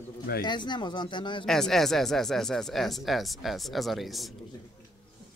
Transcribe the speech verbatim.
Melyik? Ez nem az antenna, ez ez, ez, ez, ez, ez, ez, ez, ez, ez, ez a rész.